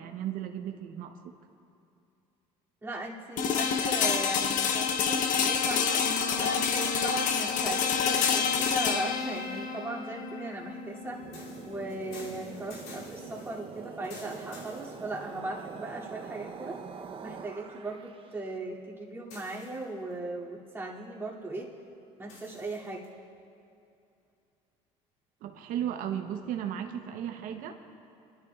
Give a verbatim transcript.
يعني انزل اجيب لك اللي ناقصك. لا انت طبعا زي ما بتقولي انا محتاسه ويعني خلاص قبل السفر وكده فعايزه الحق اخلص، فلا هبعتلك بقى شويه حاجات كده محتاجاكي برضو تجيبيهم معايا وتساعديني برضو ايه ما انساش اي حاجه. طب حلو قوي، بصي انا معاكي في اي حاجه